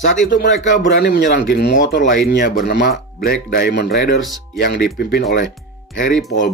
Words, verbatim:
Saat itu mereka berani menyerang geng motor lainnya bernama Black Diamond Raiders yang dipimpin oleh Harry Paul